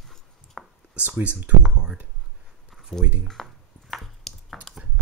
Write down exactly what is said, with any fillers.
squeeze them too hard, avoiding